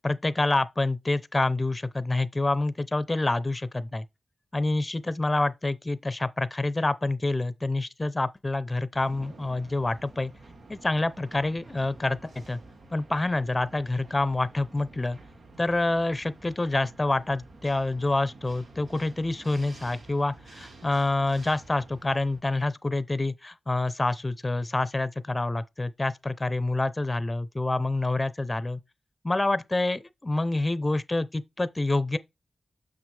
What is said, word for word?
प्रत्येकाला आपण तेच काम देऊ शकत नाही किंवा मग त्याच्यावर ते लादू शकत नाही. आणि निश्चितच मला वाटतंय, की तशा प्रकारे जर आपण केलं, तर निश्चितच आपल्याला घरकाम अ, जे वाटप आहे, हे चांगल्या प्रकारे अ, करता येतं. पण पहा ना, जर आता घरकाम वाटप म्हटलं, तर अ, शक्यतो जास्त वाटा त्या जो असतो, तो कुठेतरी सुनेचा किंवा अ, जास्त असतो. कारण त्यांनाच कुठेतरी अ, सासूचं, सासऱ्याचं करावं लागतं. त्याचप्रकारे मुलाचं झालं किंवा मग नवऱ्याचं झालं. मला वाटतंय मग ही गोष्ट कितपत योग्य